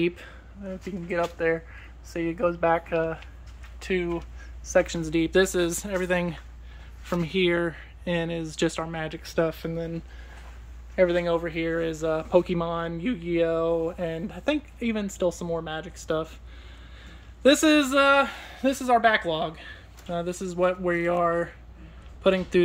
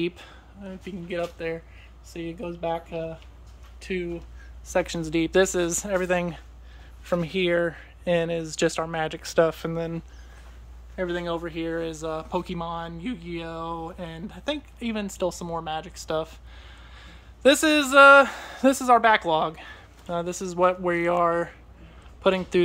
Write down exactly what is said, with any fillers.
deep, if you can get up there. See, it goes back uh, two sections deep. This is everything from here and is just our Magic stuff, and then everything over here is uh, Pokemon, Yu-Gi-Oh, and I think even still some more Magic stuff. This is uh, this is our backlog. Uh, this is what we are putting through